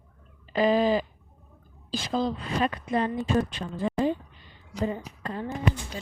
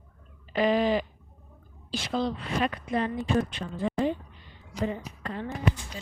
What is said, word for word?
işgal faktlarni ko'rib chiqamiz. Bir qani bir